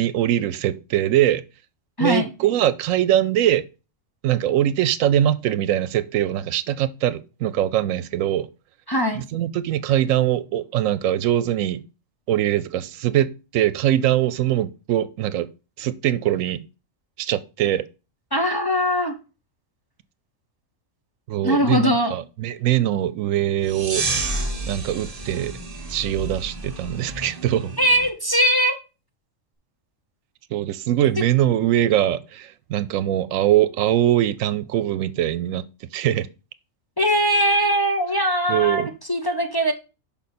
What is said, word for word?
に降りる設定で、姪っはい。子は階段で、なんか降りて下で待ってるみたいな設定をなんかしたかったのかわかんないですけど、で、はい。その時に階段を、おあ、なんか上手に降りれずか滑って階段をそのままこう、なんかすってんころにしちゃって、ああ、そうで、なるほど。なんか目、目の上をなんか打って血を出してたんですけど、ちそうですごい目の上がなんかもう青、青いタンコブみたいになってて、ええー、いやそう、ー、聞いただけで。